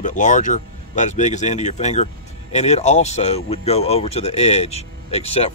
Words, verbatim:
a bit larger, about as big as the end of your finger, and it also would go over to the edge, except